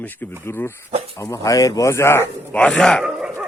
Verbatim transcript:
gibi durur ama hayır boza boza.